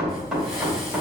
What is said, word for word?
(no speech)